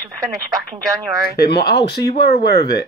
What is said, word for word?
to finish back in January. It might, oh, so you were aware of it?